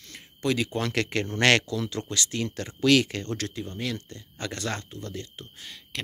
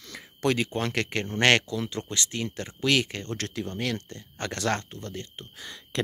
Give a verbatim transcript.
Poi dico anche che non è contro quest'Inter qui, che oggettivamente ha gasato, va detto, che